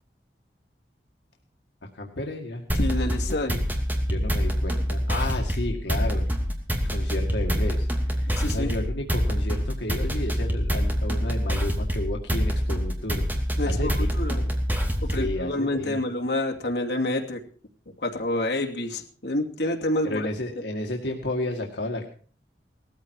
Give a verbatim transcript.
Acá en Pereira, Sí, en el estadio. yo no me di cuenta. Ah, sí, claro. Concierto de Bless. Sí, No, yo sí. el único concierto que he ido sí es el, al- a uno de Maluma que hubo aquí en Expo Futuro. En Hace Expo tiempo. Cultura. Porque Sí, hace igualmente de tiempo. Maluma también le mete Cuatro Babies. Em, Tiene temas Pero en buenos. ese, en ese tiempo había sacado la,